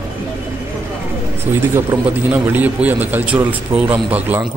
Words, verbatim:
So இதுக்கப்புறம் பார்த்திங்கன்னா வெளியே போய் அந்த கல்ச்சுரல்ஸ் ப்ரோக்ராம் பார்க்கலாம்.